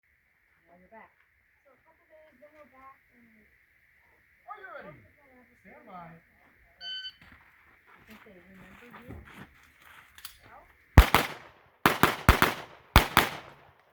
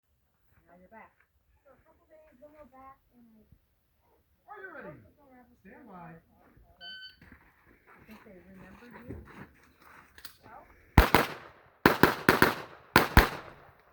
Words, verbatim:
Now you're back. So a couple days, then we're back and like. Are you ready? Stand by. I think they remembered you. Well.